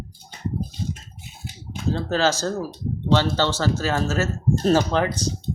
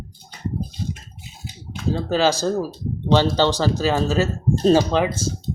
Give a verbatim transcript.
Ilang piraso? one thousand three hundred na parts.